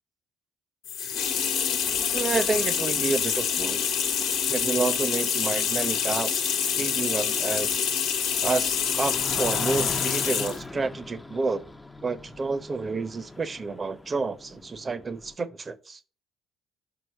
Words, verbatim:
Yeah, I think it will be a bit of both. It will also make my- many tasks easier as us ask for more creative or strategic work, but it also raises question about jobs and societal structures.